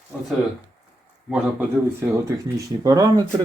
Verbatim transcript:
Оце можна подивитися його технічні параметри.